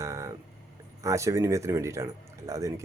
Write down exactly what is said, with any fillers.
ആശയവിനിമയത്തിന് വേണ്ടിയിട്ടാണ്. അല്ലാതെ എനിക്ക്